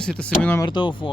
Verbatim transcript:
Пишіть собі номер телефону.